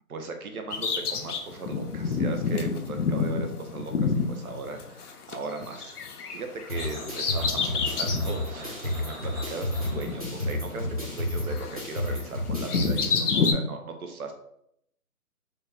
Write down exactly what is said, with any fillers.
Pues aquí llamándose con más cosas locas. Ya es que he platicado de varias cosas locas y pues ahora, ahora más. Fíjate que estaba pensando en que me platicaras tus sueños, o sea, y no creas que tus sueños de lo que quieras realizar con la vida y no, o sea, no, no tus